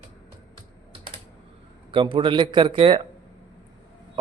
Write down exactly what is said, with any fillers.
computer लिख करके